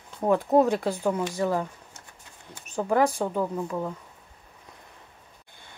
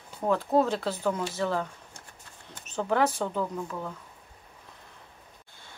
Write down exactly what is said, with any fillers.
Вот, коврик из дома взяла, чтобы браться удобно было.